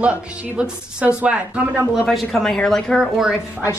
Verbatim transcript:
Look, she looks so swag. Comment down below if I should cut my hair like her or if I should